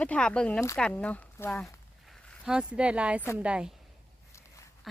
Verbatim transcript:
มาถาเบิ่งน้ำกันเนาะว่าเฮาสิได้ลายสำใด